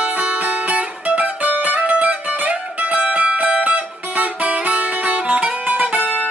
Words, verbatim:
(no speech)